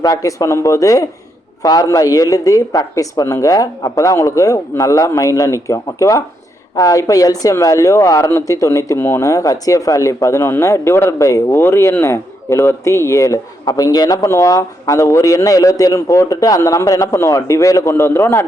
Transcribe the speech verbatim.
Practice பண்ணும்போது formula எழுதி practice பண்ணுங்கள். அப்போ தான் உங்களுக்கு நல்லா மைண்டில் நிற்கும். ஓகேவா? இப்போ எல்சிஎம் வேல்யூ அறநூற்றி தொண்ணூற்றி மூணு, ஹெச்எஃப் வேல்யூ பதினொன்று, டிவைடட் பை ஒரு எண்ணு எழுபத்தி ஏழு. அப்போ இங்கே என்ன பண்ணுவோம், அந்த ஒரு எண்ணை எழுபத்தி ஏழுன்னு போட்டுட்டு அந்த நம்பர் என்ன பண்ணுவோம், டிவைடில் கொண்டு வந்துடுவோம். நான்